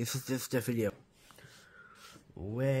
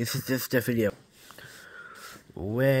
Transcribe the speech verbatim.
This is just a video. Where